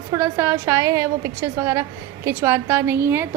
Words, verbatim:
थोड़ा सा शाय है, वो पिक्चर्स वगैरह खिंचवाता नहीं है। तो